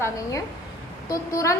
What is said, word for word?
आ गई हैं तो तुरंत